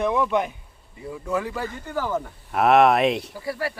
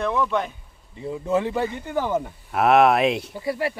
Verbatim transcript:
એવો ભાઈ ડોલીભાઈ જીતી જવાના. હા એ મુકેશભાઈ